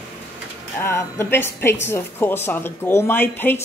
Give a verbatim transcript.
Uh, the best pizzas, of course, are the gourmet pizzas.